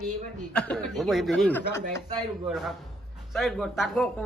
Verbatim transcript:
ดีมันดีผมไม่เห็นดียิ่งใส่ลูกโดดครับใส่ลูกโดดตัดหัว